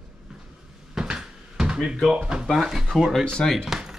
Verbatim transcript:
We've got a back court outside.